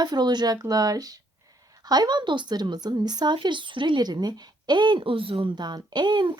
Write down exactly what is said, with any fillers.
misafir olacaklar. Hayvan dostlarımızın misafir sürelerini en uzundan en